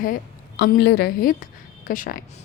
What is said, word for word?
है अम्ल रहित कषाय।